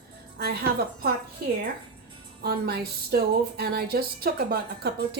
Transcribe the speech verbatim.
I have a pot here on my stove, and I just took about a couple